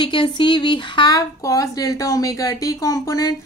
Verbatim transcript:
We can see we have cos delta omega t component.